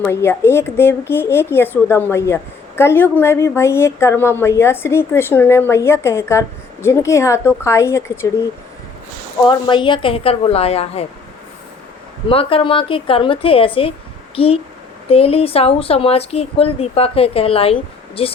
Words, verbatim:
मैया, एक देवकी एक यशोदा मैया। कलयुग में भी भई एक कर्मा मैया। श्री कृष्ण ने मैया कहकर जिनके हाथों खाई है खिचड़ी और मैया कहकर बुलाया है। माँ कर्मा के कर्म थे ऐसे कि तेली साहू समाज की कुल दीपक कहलाई, जिस